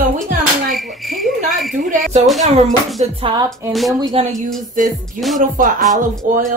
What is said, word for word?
So we're gonna like, can you not do that? So we're gonna remove the top, and then we're gonna use this beautiful olive oil.